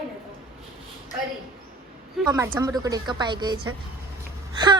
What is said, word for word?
અમાર જમરૂકડી કપાઈ ગઈ છે.